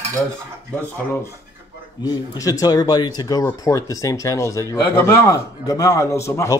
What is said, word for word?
بس بس خلاص. You should tell everybody to go report the same channels that you. يا جماعة جماعة لو سمحتوا